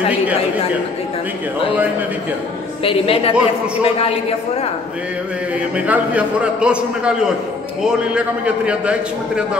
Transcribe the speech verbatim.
Νίκαια, όλα είναι νίκαια. Περιμένατε αυτή τη μεγάλη διαφορά? Ε, ε, μεγάλη διαφορά, τόσο μεγάλη όχι. Όλοι λέγαμε για τριάντα έξι με τριάντα